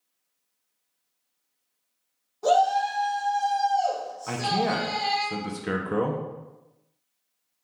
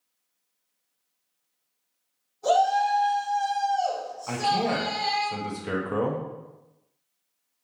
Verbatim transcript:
"I can't," said the Scarecrow.